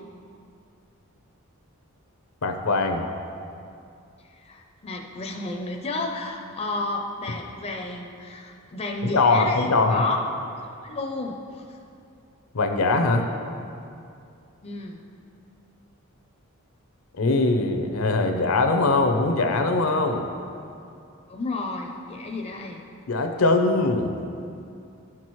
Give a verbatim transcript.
Bạc vàng. Bạc vàng nữa chứ. Ờ, bạc vàng. Vàng giả Tròn hay đây. tròn hả? Khó luôn. Vàng giả hả? Ừ. Ý, à, giả đúng không? Muốn giả đúng không? Đúng rồi, giả gì đây? Giả trân.